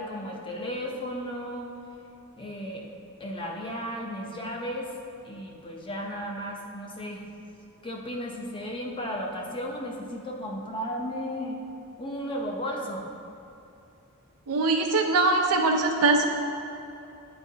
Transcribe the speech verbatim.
como el teléfono, eh, el labial, mis llaves y pues ya nada más. No sé, ¿qué opinas? Si se ve bien para la ocasión o necesito comprarme un nuevo bolso. Uy, ese no, ese bolso está